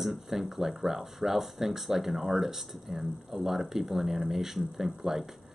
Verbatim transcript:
doesn't think like Ralph. Ralph thinks like an artist, and a lot of people in animation think like